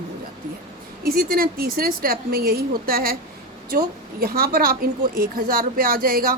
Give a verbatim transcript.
हो जाती है। इसी तरह तीसरे स्टेप में यही होता है, जो यहाँ पर आप इनको एक हज़ार रुपये आ जाएगा,